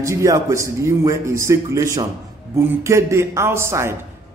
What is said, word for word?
Nigeria kwesịrị inwe in circulation bụ nke dị outside